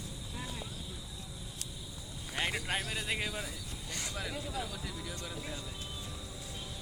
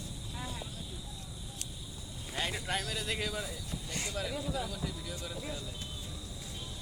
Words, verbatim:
একটা ট্রাই মেরে দেখে এবার দেখতে পারেন, বসে ভিডিও করেন তাহলে।